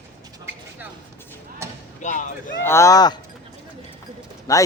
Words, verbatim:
Ah.